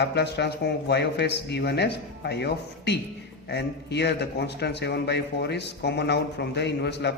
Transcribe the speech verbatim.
Laplace transform of y of s given as y of t, and here the constant seven by four is common out from the inverse Laplace